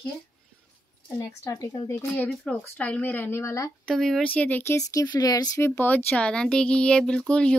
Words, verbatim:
देखिए next article देखिए, ये भी फ्रॉक स्टाइल में रहने वाला है। तो व्यूअर्स ये देखिए इसकी फ्लेयर्स भी बहुत ज़्यादा देखिए, ये बिल्कुल